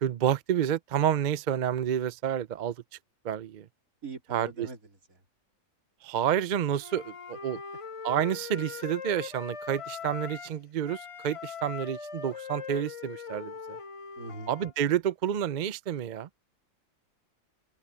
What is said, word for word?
Baktı bize, "Tamam, neyse önemli değil." vs. dedi. Aldık çıktık belgeyi. İyi para Terbiyesiz. ödemediniz yani. Hayır canım, nasıl ö o o aynısı lisede de yaşandı. Kayıt işlemleri için gidiyoruz. Kayıt işlemleri için doksan T L istemişlerdi bize. Hı hı. Abi devlet okulunda ne işlemi ya?